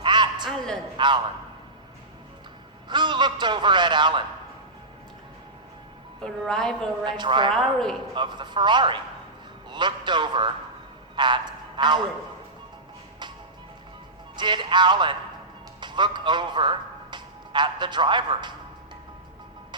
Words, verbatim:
At Alan. Alan. Who looked over at Alan? The driver of the Ferrari. Of the Ferrari. Looked over at Alan. Alan. Did Alan look over at the driver?